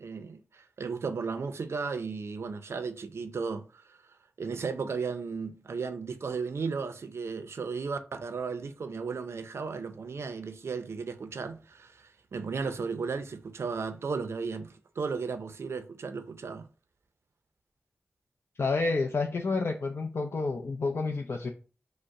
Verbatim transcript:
eh, el gusto por la música y bueno, ya de chiquito, en esa época habían, habían discos de vinilo, así que yo iba, agarraba el disco, mi abuelo me dejaba, lo ponía, elegía el que quería escuchar, me ponía los auriculares y escuchaba todo lo que había, todo lo que era posible escuchar, lo escuchaba. ¿Sabes? ¿Sabes que eso me recuerda un poco, un poco a mi situación?